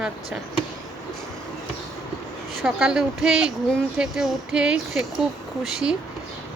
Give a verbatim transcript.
আচ্ছা, সকালে উঠেই ঘুম থেকে উঠেই সে খুব খুশি